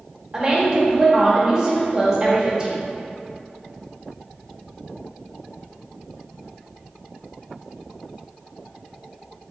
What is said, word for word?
Amanda can put on a new suit of clothes every fifteen.